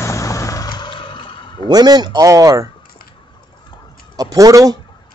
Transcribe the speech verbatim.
Women are a portal